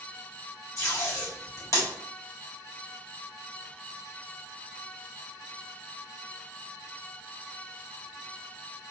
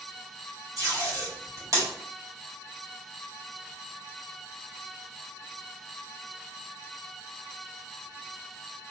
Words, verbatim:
(no speech)